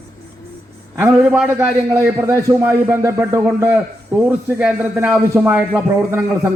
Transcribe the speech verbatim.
അങ്ങനെ ഒരുപാട് കാര്യങ്ങൾ ഈ പ്രദേശവുമായി ബന്ധപ്പെട്ടുകൊണ്ട് ടൂറിസ്റ്റ് കേന്ദ്രത്തിന് ആവശ്യമായിട്ടുള്ള പ്രവർത്തനങ്ങൾ